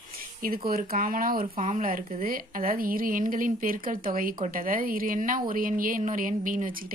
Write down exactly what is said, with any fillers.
இதுக்கு ஒரு காமனா ஒரு ஃபார்முலா இருக்குது. அதாவது இரு எண்களின் பெருக்கல் தொகையை கொட்டு. அதாவது இரு எண்ணா ஒரு எண் ஏ இன்னொரு எண் பின்னு வச்சுக்கிட்டே